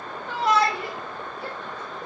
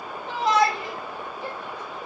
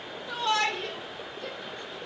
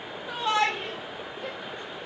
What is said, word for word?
(no speech)